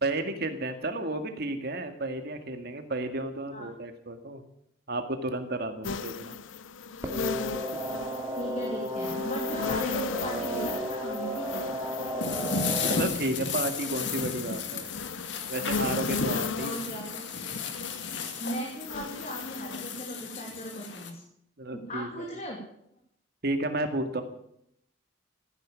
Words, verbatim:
पहेली खेलते हैं, चलो वो भी ठीक है, पहेलियां खेल लेंगे, पहेलियों में तो मैं बहुत हाँ एक्सपर्ट हूँ। आपको तुरंत हरा दूंगा, देखना। ठीक है ठीक है, बट देखो पार्टी लेके आना, ठीक है। चलो ठीक है, पार्टी कौन सी बड़ी बात है, वैसे मारोगे तो आप ही। और क्या। मैं क्यों मारूंगी, आप ही मारोगे। चलो स्टार्ट करो क्वेश्चंस। चलो आप ठीक है। पूछ रहे हो। ठीक है, मैं पूछता हूँ।